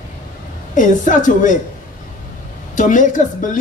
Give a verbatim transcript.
in such a way to make us believe